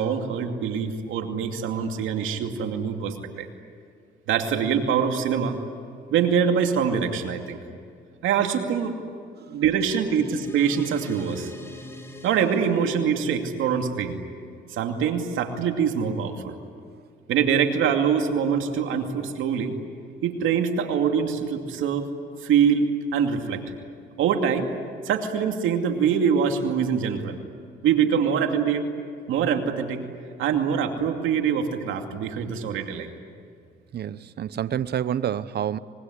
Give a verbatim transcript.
hurt belief or make someone see an issue from a new perspective. That's the real power of cinema when guided by strong direction, I think. I also think direction teaches patience as viewers. Not every emotion needs to explode on screen. Sometimes subtlety is more powerful. When a director allows moments to unfold slowly, it trains the audience to observe, feel, and reflect. Over time, such films change the way we watch movies in general. We become more attentive, more empathetic, and more appropriative of the craft behind the storytelling. Yes, and sometimes I wonder how